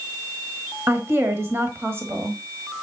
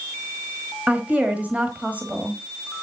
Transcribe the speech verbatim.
I fear it is not possible.